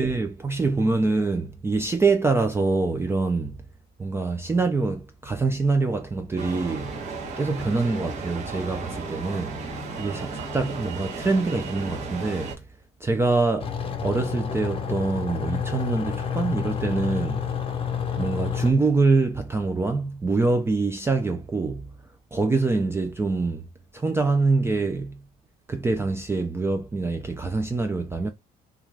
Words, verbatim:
확실히 보면은 이게 시대에 따라서 이런 뭔가 시나리오, 가상 시나리오 같은 것들이 계속 변하는 것 같아요. 제가 봤을 때는 이게 살짝 뭔가 트렌드가 있는 것 같은데, 제가 어렸을 때였던 뭐 이천 년대 초반 이럴 때는 뭔가 중국을 바탕으로 한 무협이 시작이었고, 거기서 이제 좀 성장하는 게 그때 당시에 무협이나 이렇게 가상 시나리오였다면,